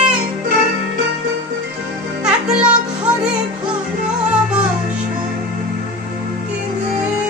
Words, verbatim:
একলা ঘরে ভালোবাসা